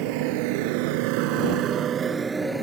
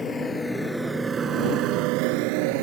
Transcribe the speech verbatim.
(no speech)